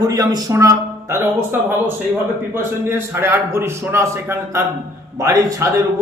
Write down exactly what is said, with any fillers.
ভরি আমি সোনা, তার অবস্থা ভালো, সেইভাবে প্রিপারেশন নিয়ে সাড়ে আট ভরি সোনা সেখানে তার বাড়ির ছাদের উপর